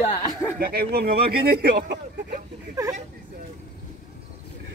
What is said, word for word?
Nggak kayak uang nggak baginya yuk.